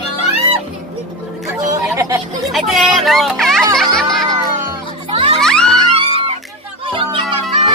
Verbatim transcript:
Ay, pero